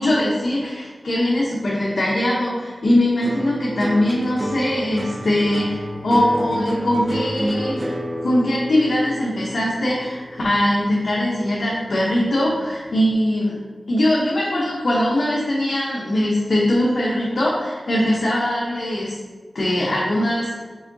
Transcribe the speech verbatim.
decir que viene súper detallado y me imagino que también, no sé, este, o, o con qué, con qué actividades empezaste a intentar enseñar a tu perrito y y yo, yo me acuerdo cuando una vez tenía, este, tuve un perrito, empezaba a darle, este, algunas